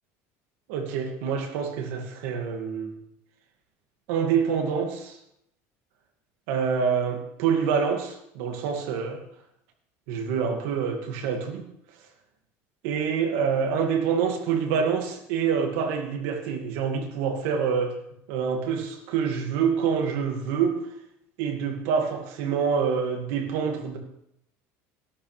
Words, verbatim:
Ok, moi je pense que ça serait euh, indépendance, euh, polyvalence, dans le sens euh, je veux un peu euh, toucher à tout, et euh, indépendance, polyvalence et euh, pareil, liberté. J'ai envie de pouvoir faire euh, euh, un peu ce que je veux quand je veux et de pas forcément euh, dépendre.